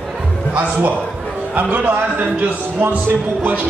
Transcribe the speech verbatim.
as well. I'm going to ask them just one simple question.